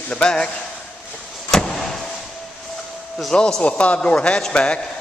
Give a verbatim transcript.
in the back. This is also a five-door hatchback.